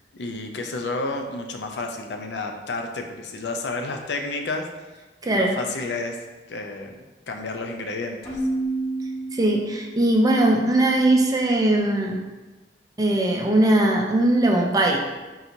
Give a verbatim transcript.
Y qué sé yo, mucho más fácil también adaptarte, porque si ya sabes las técnicas, más Claro. fácil es eh, cambiar los ingredientes. Sí, y bueno, una vez hice mm, eh, una, un lemon pie.